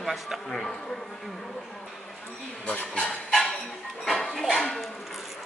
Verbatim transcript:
ました。うん。